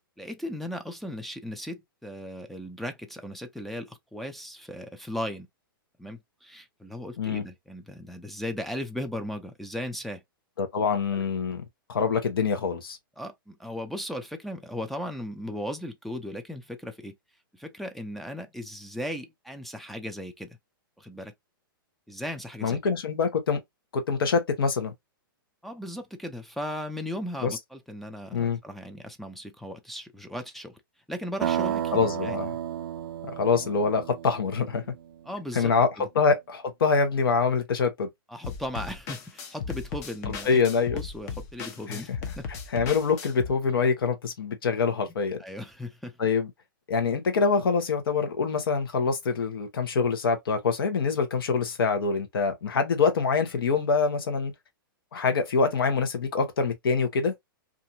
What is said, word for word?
لقيت إن أنا أصلًا نش نسيت الbrackets أو نسيت اللي هي الأقواس في في line تمام، فاللي هو قُلت إيه إمم. ده! يعني ده ده ده إزاي ده ألِف، ب برمجة، إزاي أنساه؟ ده طبعًا خرب لك الدنيا خالص. آه، م هو بُص هو الفكرة هو طبعًا مبوّظ لي الكود ولكن الفكرة في إيه؟ الفكرة إن أنا إزاي أنسى حاجة زي كده، واخد بالك؟ إزاي أنسى حاجة ما زي ممكن كده؟ عشان بقى كنت م كنت متشتت مثلًا. آه بالضبط كده، فمن يومها بس بطّلت إن أنا إمم. الصراحة يعني أسمع موسيقى وقت الش وقت الشغل، لكن برّه الشغل أكيد خلاص عادي. بقى، خلاص اللي هو لأ خط أحمر آه من بالضبط ع كده. حُطّها حُطّها يا ابني مع عوامل التشتت. آه حُطّها مع حُط بيتهوفن، حُط حرفيًا أيوه. قاموس وحُط لي بيتهوفن. اعملوا بلوك لبيتهوفن وأي قناة بتس بتشغّله حرفيًا. أيوه. طيب يعني أنت كده بقى خلاص يعتبر قُل مثلًا خلّصت الكام شغل ساعة بتوعك، هو صحيح بالنسبة لكام شغل الساعة دول، أنت محدد وقت معيّن في اليوم بقى مثلًا حاجة في وقت معيّن مناسب ليك أكتر من التاني وكده؟